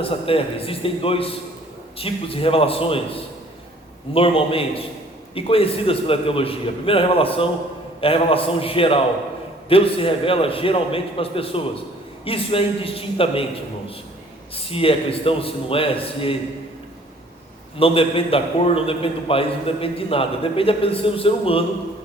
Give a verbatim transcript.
Nessa terra existem dois tipos de revelações, normalmente, e conhecidas pela teologia. A primeira revelação é a revelação geral. Deus se revela geralmente para as pessoas. Isso é indistintamente, irmãos. Se é cristão, se não é, se é... não depende da cor, não depende do país, não depende de nada. Depende apenas de ser um ser humano